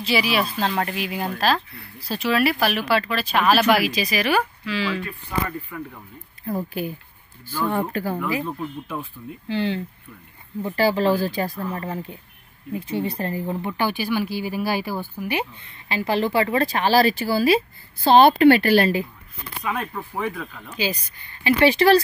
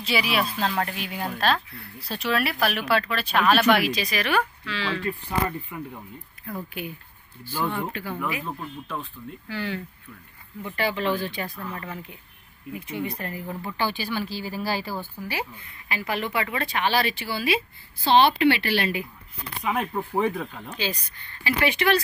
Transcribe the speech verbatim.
జరీ వస్తుంది అనమాట వీవింగ్ అంతా. సో చూడండి పళ్ళు పాటు కూడా చాలా బాగా ఇచ్చేసారు. ఓకే సాఫ్ట్ గా ఉంది. బుట్ట బ్లౌజ్ వచ్చేస్తుంది అనమాట మనకి. మీకు చూపిస్తారండి బుట్ట వచ్చేసి మనకి ఈ విధంగా అయితే వస్తుంది. అండ్ పళ్ళు పాటు కూడా చాలా రిచ్ గా ఉంది. సాఫ్ట్ మెటీరియల్ అండి. Yes and festivals